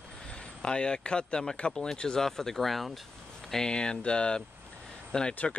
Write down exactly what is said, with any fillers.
I uh, cut them a couple inches off of the ground, and uh, then I took